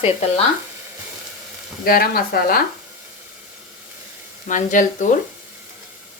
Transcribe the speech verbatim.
சேர்த்துடலாம். கரம் மசாலா, மஞ்சள் தூள்,